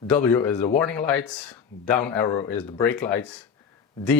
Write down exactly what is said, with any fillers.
W is the warning lights, down arrow is the brake lights, D